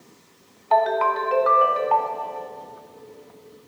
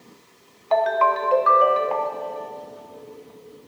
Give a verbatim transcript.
(no speech)